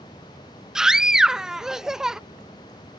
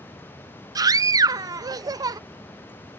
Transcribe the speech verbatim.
(no speech)